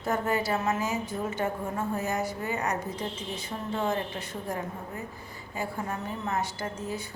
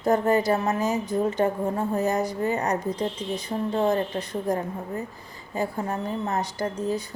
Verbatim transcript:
তরকারিটা মানে ঝোলটা ঘন হয়ে আসবে আর ভিতর থেকে সুন্দর একটা সুগন্ধ হবে। এখন আমি মাছটা দিয়ে